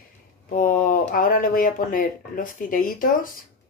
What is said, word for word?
Pues ahora le voy a poner los fideitos